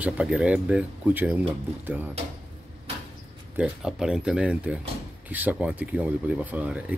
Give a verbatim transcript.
Cosa pagherebbe? Qui ce n'è una buttata che apparentemente chissà quanti chilometri poteva fare.